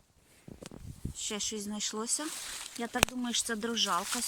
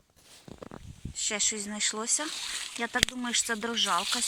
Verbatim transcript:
Ще щось знайшлося. Я так думаю, що це дрожжалка.